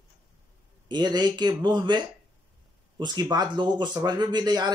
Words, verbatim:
ये नहीं कि मुंह में उसकी बात लोगों को समझ में भी नहीं आ रही